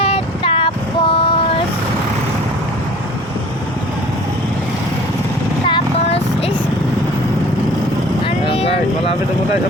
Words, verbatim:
Tapos, tapos is, ano yun? Guys, malapit na po tayo sa